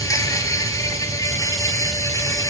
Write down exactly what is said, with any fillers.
(no speech)